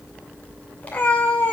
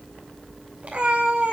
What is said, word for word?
(no speech)